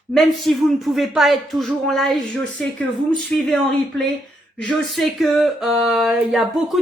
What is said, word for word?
Même si vous ne pouvez pas être toujours en live, je sais que vous me suivez en replay. Je sais que euh, il y a beaucoup